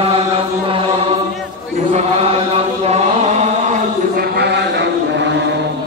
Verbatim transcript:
Allah, Subhanallah, Subhanallah.